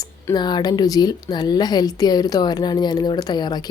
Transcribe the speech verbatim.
നാടൻ രുചിയിൽ നല്ല ഹെൽത്തി ആയൊരു തോരനാണ് ഞാനിന്നിവിടെ തയ്യാറാക്കി